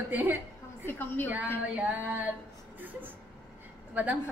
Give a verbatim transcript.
होते हैं, हमसे कम नहीं होते यार। बादाम